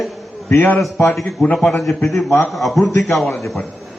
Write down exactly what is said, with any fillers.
BRS పార్టీకి గుణపాఠం చెప్పింది, మాకు అభివృద్ధి కావాలని చెప్పండి.